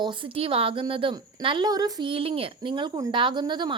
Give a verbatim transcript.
Positive ആകുന്നതും നല്ല ഒരു feeling നിങ്ങൾക്ക് ഉണ്ടാകുന്നതുമാണ്.